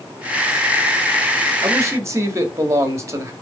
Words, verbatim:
I wish you'd see if it belongs to the